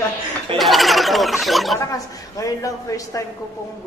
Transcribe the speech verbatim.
Kaya ito, so malakas. Ngayon lang, first time ko pong